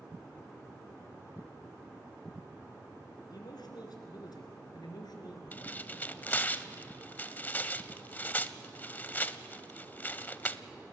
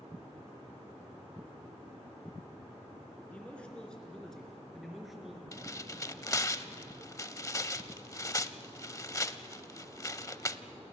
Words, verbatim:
Emotional stability and emotional